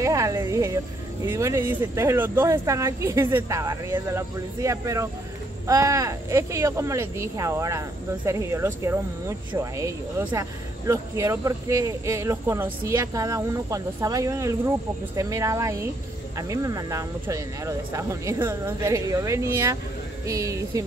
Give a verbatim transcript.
Le dije yo. Y bueno, y dice, entonces los dos están aquí. Y se estaba riendo la policía, pero uh, es que yo, como les dije ahora, don Sergio, yo los quiero mucho a ellos. O sea, los quiero porque eh, los conocía cada uno. Cuando estaba yo en el grupo que usted miraba ahí, a mí me mandaban mucho dinero de Estados Unidos, don Sergio. Yo venía y si